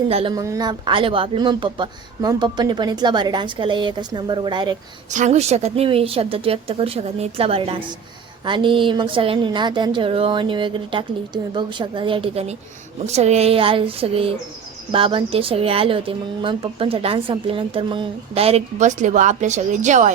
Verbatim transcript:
झालं. मग ना आले बा आपले मम्मी पप्पा. मम्मी पप्पांनी पण इतला भारी डान्स केला, एकच नंबर डायरेक्ट सांगूच शकत नाही मी, शब्दात व्यक्त करू शकत नाही इतला भारी डान्स. आणि मग सगळ्यांनी ना त्यांच्या रोवानी वगैरे टाकली, तुम्ही बघू शकता या ठिकाणी. मग सगळे आले, सगळे बाबां ते सगळे आले होते. मग मम्मी पप्पांचा डान्स संपल्यानंतर मग डायरेक्ट बसले बा आपले सगळे जेवाय.